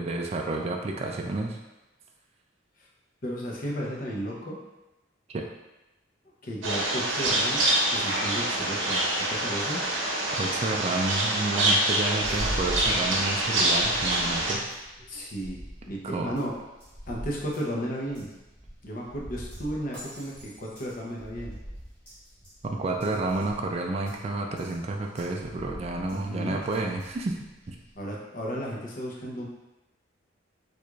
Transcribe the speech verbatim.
de desarrollo de aplicaciones. Pero ¿sabes qué me parece también loco? ¿Qué? Que ya el hecho de RAM es un proyecto de ¿qué te parece? El hecho de RAM, la gente ya no tiene poder de RAM en el celular, finalmente. Sí, y como no, antes cuatro de RAM era bien. Yo me acuerdo, yo estuve en la época en la que cuatro de RAM era bien. Con cuatro de RAM uno corría el Minecraft a trescientos F P S, pero ya no, ya no puede. Ahora, ahora la gente está buscando